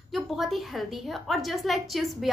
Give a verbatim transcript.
जो बहुत ही हेल्दी है और जस्ट लाइक चिप्स